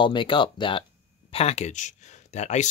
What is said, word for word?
I'll make up that package, that ice